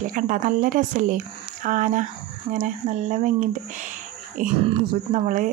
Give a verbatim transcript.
കണ്ടാൽ നല്ല രസമല്ലേ ആന ഇങ്ങനെ നല്ല ഭംഗിയുണ്ട് നമ്മൾ